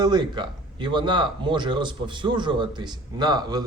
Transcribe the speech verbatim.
велика. І вона може розповсюджуватись на велику.